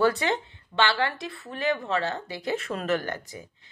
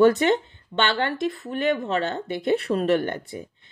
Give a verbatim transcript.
বলছে বাগানটি ফুলে ভরা দেখে সুন্দর লাগছে।